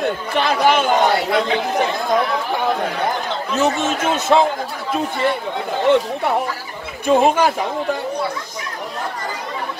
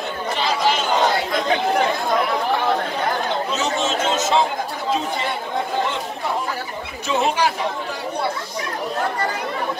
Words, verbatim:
炸到了，人民的烧到了，有个就烧就接，呃，就干好，就后干烧的。